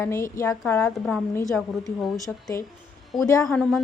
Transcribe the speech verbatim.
या काळात ब्राह्मणी जागृती होऊ शकते. उद्या हनुमान